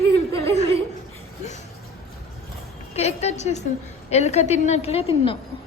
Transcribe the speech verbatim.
Cake touch చేస్తుంది. ఎలుక తిన్నట్లే తిన్నావు.